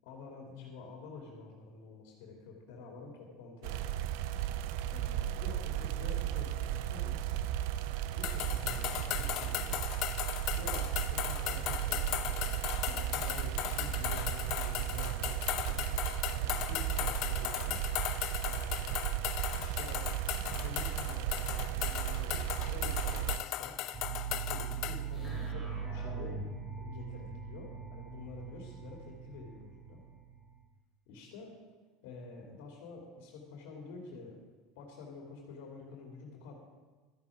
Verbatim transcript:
Adana civa Adana civarlarında olması gerekiyor. Beraber toplantı yaptık. Eee, bir şekilde şey yapabiliriz. Bir şekilde yapabiliriz. Diğer seçenekler ise eee, sadece Türkiye Cumhuriyeti vatandaşı eee, bir şartla birlikte eee, işte belli konularda eee, en yüksek kısım işte iki ülkenin çok büyük şeyleri getirdik diyor. Hani bunları diyor sizlere teklif ediyoruz diyor. İşte eee, daha sonra İsmet Paşam diyor ki bak sen diyor koskoca Amerika'nın gücü bu kadar.